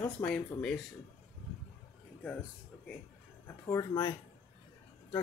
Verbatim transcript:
That's my information. Because, okay, I poured my